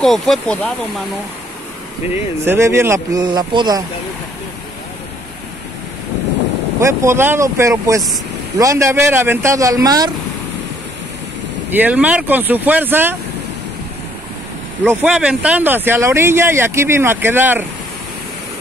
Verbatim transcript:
Fue podado, mano. Sí, se ve bien la, la poda. Fue podado, pero pues lo han de haber aventado al mar. Y el mar con su fuerza lo fue aventando hacia la orilla y aquí vino a quedar.